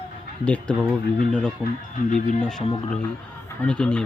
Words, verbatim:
দেখতে পাবো বিভিন্ন রকম বিভিন্ন সামগ্রী অনেকে নিয়ে